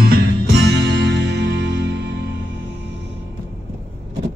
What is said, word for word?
(no speech)